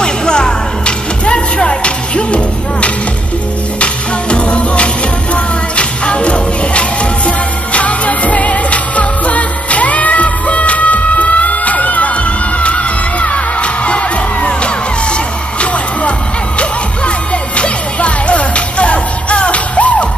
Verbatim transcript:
That's right, you right. How long on your mind? How long you had the time? I'm your friend, but whatever. Don't let me on the shit. You ain't right. You ain't right. Let's say it.